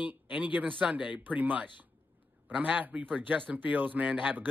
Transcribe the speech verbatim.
any given Sunday, pretty much. But I'm happy for Justin Fields, man, to have a good